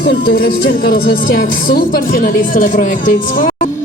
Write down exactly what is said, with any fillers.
Культури Шевченко Розгостяк, суперфіналіст телепроекту «Ікс».